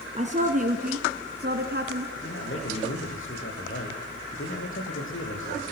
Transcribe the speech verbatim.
I saw the Uki, saw the pattern.